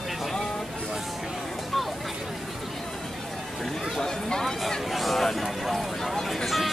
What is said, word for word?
Uh, no, no.